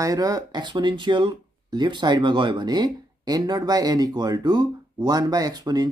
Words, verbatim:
आएर exponential left साइडमा गयो भने n nut by n equal to one by exponential